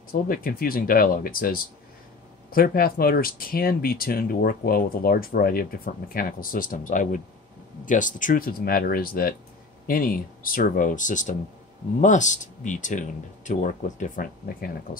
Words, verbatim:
It's a little bit confusing dialogue. It says, ClearPath motors can be tuned to work well with a large variety of different mechanical systems. I would guess the truth of the matter is that any servo system must be tuned to work with different mechanical systems.